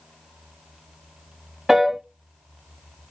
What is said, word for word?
(no speech)